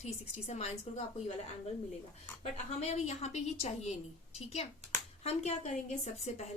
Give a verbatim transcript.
Three sixty से minus करोगे आपको ये वाला एंगल मिलेगा, बट हमें अभी यहाँ पे ये चाहिए नहीं, ठीक है। हम क्या करेंगे, सबसे पहले